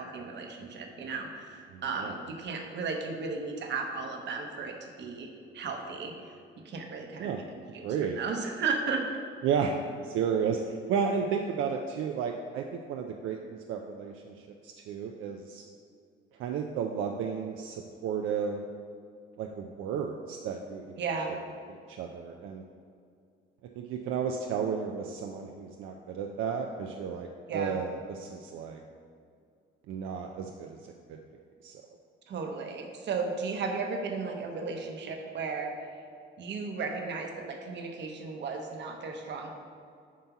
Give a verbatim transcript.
healthy relationship, you know? Um, Yeah. you can't re like, you really need to have all of them for it to be healthy. You can't really kinda Yeah, pick and choose from agreed. those. Yeah, serious. Well, and think about it too, like, I think one of the great things about relationships too is kind of the loving, supportive, like, words that you even Yeah. share with each other, and I think you can always tell when you're with someone who's not good at that because 'cause you're like, Yeah, "Uh, this is, like, not as good as it could be," so totally. So, do you have you ever been in, like, a relationship where you recognize that, like, communication was not their strong